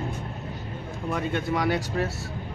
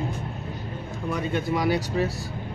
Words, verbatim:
हमारी गतिमान एक्सप्रेस।